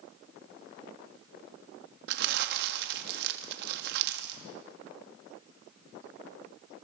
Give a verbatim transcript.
(no speech)